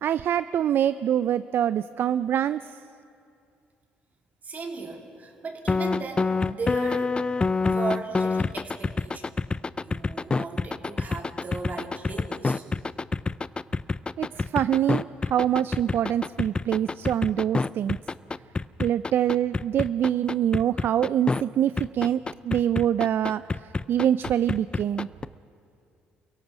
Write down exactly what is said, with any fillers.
I had to make do with uh, discount brands. Same here, but even then, there were living expectation. You wanted to have the right labels. It's funny how much importance we placed on those things. Little did we know how insignificant they would uh, eventually become.